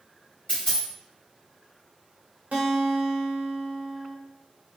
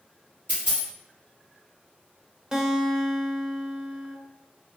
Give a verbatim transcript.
(no speech)